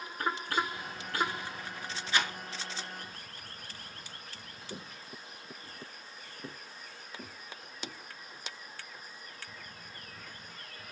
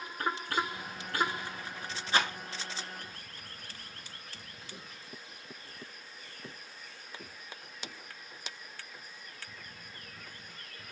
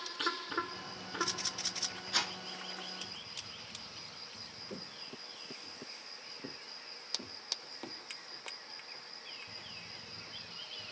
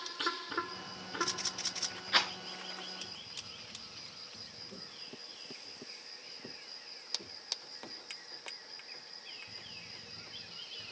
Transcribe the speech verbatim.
(no speech)